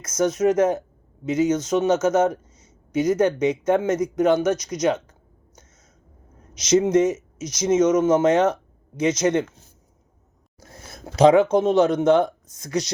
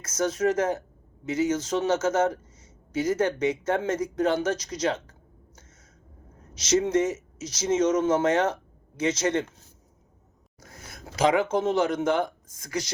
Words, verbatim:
kısa sürede, biri yıl sonuna kadar, biri de beklenmedik bir anda çıkacak. Şimdi içini yorumlamaya geçelim. Para konularında sıkışık